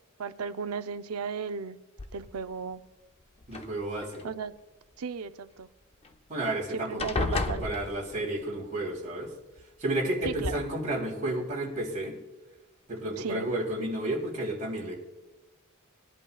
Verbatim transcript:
Falta alguna esencia del, del juego. Un juego O base. sea, sí, exacto. Bueno, a ver, es que Siempre tampoco podemos falta algo. comparar la serie con un juego, ¿sabes? Yo mira que he Sí, pensado claro. en comprarme el juego para el P C, de pronto para Sí. jugar con mi novia, porque a ella también le